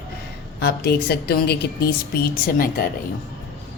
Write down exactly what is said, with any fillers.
आप देख सकते होंगे कितनी स्पीड से मैं कर रही हूँ।